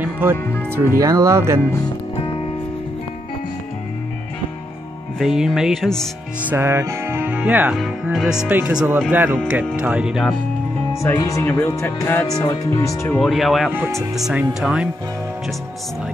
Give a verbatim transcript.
input through the analog and V U meters, so yeah, the speakers will that'll get tidied up. So using a Realtek card so I can use two audio outputs at the same time, just like